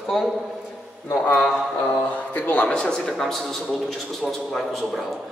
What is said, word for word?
No a keď bol na mesiaci, tak nám si so sebou tú československú vlajku zobral.